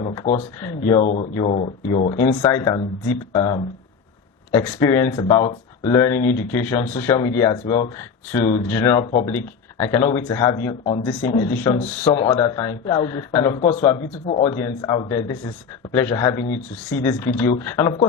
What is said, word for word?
And of course, mm. your your your insight and deep um, experience about learning, education, social media as well to the general public. I cannot wait to have you on this same edition some other time. That will be fun. And of course, for our beautiful audience out there, this is a pleasure having you to see this video. And of course,